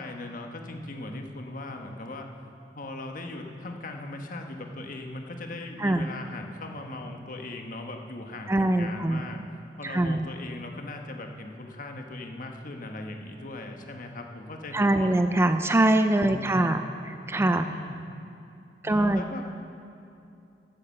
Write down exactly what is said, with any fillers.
เลยเนาะก็จริงๆเหมือนที่คุณว่าเหมือนกับว่าพอเราได้อยู่ท่ามกลางธรรมชาติอยู่กับตัวเองมันก็จะได้มีเวค่ะลาหันเข้ามามองตัวเองเนาะแบบอยู่ห่างใช่จากงานค่ะมากพอเรามองตัวค่ะเองเราก็น่าจะแบบเห็นคุณค่าในตัวเองมากขึ้นอะไรอย่างงี้ด้วยใช่ไหมครับผมเข้าใจถูใช่กไหมเลยค่ะใช่เลอืยค่ะมค่ะ ก็ แล้วแบบ